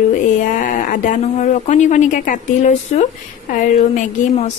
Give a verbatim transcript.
এয়া আদা নহৰু অকনি কনিকে কাটি লৈছো আৰু মেগি